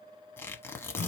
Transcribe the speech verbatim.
(no speech)